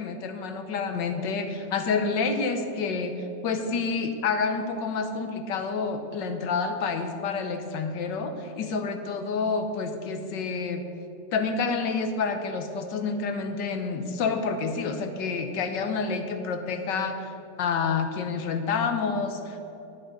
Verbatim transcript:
meter mano claramente, hacer leyes que pues sí hagan un poco más complicado la entrada al país para el extranjero y sobre todo pues que se también que hagan leyes para que los costos no incrementen solo porque sí, o sea, que, que haya una ley que proteja a quienes rentamos